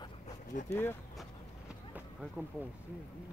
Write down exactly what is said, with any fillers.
Getir. Récompenser.